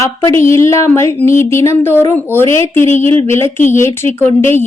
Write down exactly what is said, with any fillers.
அப்படி இல்லாமல் நீ தினந்தோறும் ஒரே திரியில் விளக்கு ஏற்றிக்கொண்டே